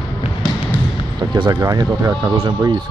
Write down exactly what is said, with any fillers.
Takie zagranie trochę jak na dużym boisku.